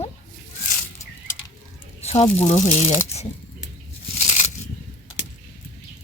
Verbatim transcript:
সব গুঁড়ো হয়ে যাচ্ছে।